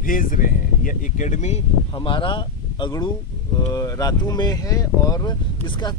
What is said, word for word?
भेज रहे हैं। यह एकेडमी हमारा अगड़ू रातू में है और इसका